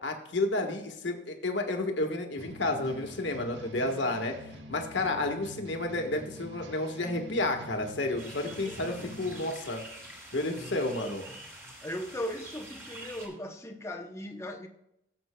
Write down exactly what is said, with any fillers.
Aquilo dali, eu, eu, eu, eu, vi, eu vi em casa, eu vi no cinema, eu dei azar, né? Mas, cara, ali no cinema deve, deve ter sido um negócio de arrepiar, cara, sério. Só de pensar eu fico, nossa, meu Deus do céu, mano. Eu, então, esse tipo de filme, assim, cara, e... e